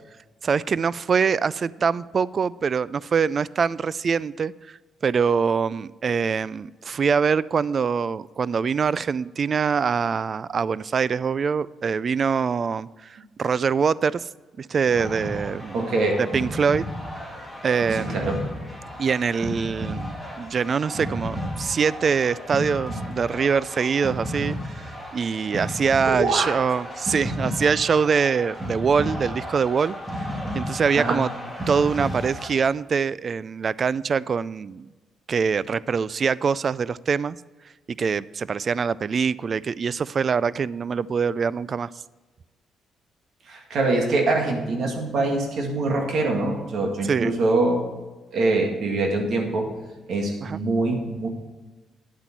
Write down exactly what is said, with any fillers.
Sabes que no fue hace tan poco, pero no fue, no es tan reciente, pero mm, em, fui a ver cuando, cuando vino a Argentina, a, a Buenos Aires, obvio, eh, vino Roger Waters, ¿viste? De, Ok, de Pink Floyd. sí, em, claro. y en el, llenó, no sé, como siete estadios de River seguidos así. Y hacía el show, sí, hacía el show de, de Wall, del disco de Wall. Y entonces había como Ajá. toda una pared gigante en la cancha con, que reproducía cosas de los temas y que se parecían a la película. Y, que, y eso fue la verdad que no me lo pude olvidar nunca más. Claro, y es que Argentina es un país que es muy rockero, ¿no? Yo, yo Sí, incluso eh, viví allá un tiempo, es ajá. muy, muy